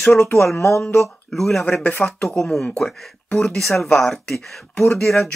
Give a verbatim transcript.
solo tu al mondo, lui l'avrebbe fatto comunque, pur di salvarti, pur di raggiungere